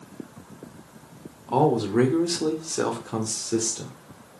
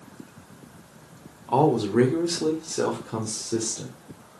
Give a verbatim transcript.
All was rigorously self-consistent.